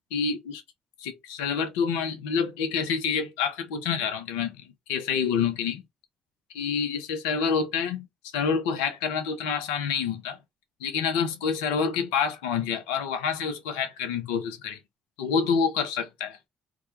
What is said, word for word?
कि उस सिक सलवर तो म मतलब एक ऐसी चीज़ है आपसे पूछना चाह रहा हूँ कि मैं कि सही बोल रहा हूँ कि नहीं? कि जैसे सर्वर होता है, सर्वर को हैक करना तो उतना आसान नहीं होता। लेकिन अगर स कोई सर्वर के पास पहुँच जाए और वहाँ से उसको हैक करने की कोशिश करे, तो वो तो वो कर सकता है।